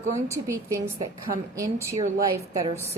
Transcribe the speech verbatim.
going to be things that come into your life that are